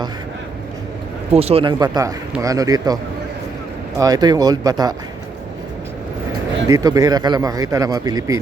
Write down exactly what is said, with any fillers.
Puso ng Bata, mga ano dito. Uh, ito yung Old Bata. Dito bihira ka lang makakita ng mga Pilipino.